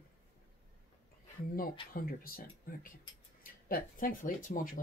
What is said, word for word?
Not one hundred percent. Okay. But thankfully it's modular.